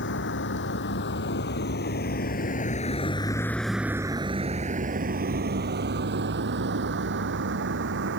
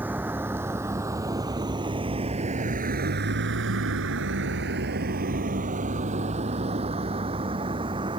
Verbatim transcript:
(no speech)